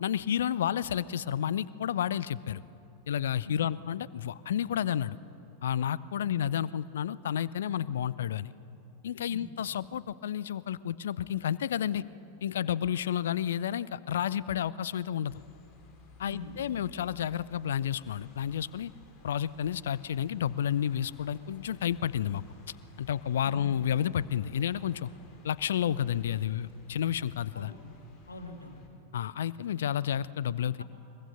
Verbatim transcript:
నన్ను హీరో అని వాళ్ళే సెలెక్ట్ చేసారు. మా అన్నయ్యకి కూడా వాడే చెప్పారు. ఇలాగ హీరో అంటున్నావు అంటే వ అన్నయ్య కూడా అదే అన్నాడు. ఆ! నాకు కూడా నేను అదే అనుకుంటున్నాను. తనైతేనే మనకి బావుంటాడు అని. ఇంకా ఇంత సపోర్ట్ ఒకళ్ళ నుంచి ఒకళ్ళకి వచ్చినప్పటికి ఇంక అంతే కదండీ! ఇంకా డబ్బుల విషయంలో గాని ఏదైనా ఇంకా రాజీ పడే అవకాశం అయితే ఉండదు. అయితే మేము చాలా జాగ్రత్తగా ప్లాన్ చేసుకున్నామండి. ప్లాన్ చేసుకొని ప్రాజెక్ట్ అనేది స్టార్ట్ చేయడానికి డబ్బులన్నీ వేసుకోవడానికి కొంచెం టైం పట్టింది మాకు. అంటే ఒక వారం వ్యవధి పట్టింది. ఎందుకంటే కొంచెం లక్షల్లో కదండీ అది చిన్న విషయం కాదు కదా! అవునండి. ఆ! అయితే మేము చాలా జాగ్రత్తగా డబ్బులవి